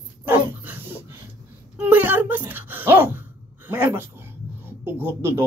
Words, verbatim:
Oh, may armas ka. Oh, may armas ko. Ughot doon to.